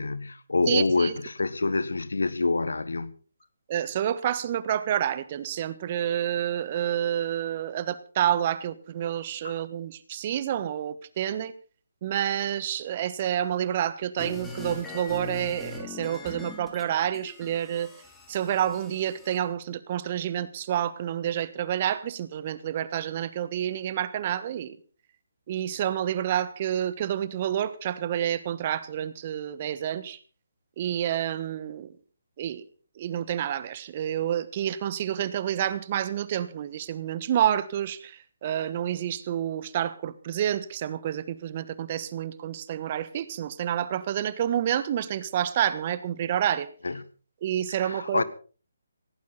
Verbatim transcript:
Ou, sim, ou sim. Flexionas os dias e o horário? Uh, sou eu que faço o meu próprio horário, tento sempre uh, adaptá-lo àquilo que os meus alunos precisam ou pretendem, mas essa é uma liberdade que eu tenho, que dou muito valor, é ser eu a fazer o meu próprio horário, escolher, uh, se houver algum dia que tenha algum constrangimento pessoal que não me dê jeito de trabalhar, por isso simplesmente liberto a agenda naquele dia e ninguém marca nada, e, e isso é uma liberdade que, que eu dou muito valor, porque já trabalhei a contrato durante dez anos, e... Um, e E não tem nada a ver. Eu aqui consigo rentabilizar muito mais o meu tempo. Não existem momentos mortos, uh, não existe o estar de corpo presente, que isso é uma coisa que infelizmente acontece muito quando se tem um horário fixo. Não se tem nada para fazer naquele momento, mas tem que se lá estar, não é? Cumprir horário. É. E isso era uma coisa...